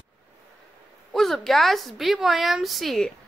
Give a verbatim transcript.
What's up, guys? It's B-Boy M C.